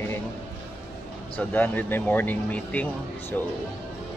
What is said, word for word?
So done with my morning meeting. So